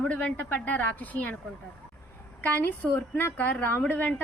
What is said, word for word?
రాముడు వెంట పడ్డ రాక్షసి అనుకుంటారు. కానీ శూర్పణఖ రాముడు వెంట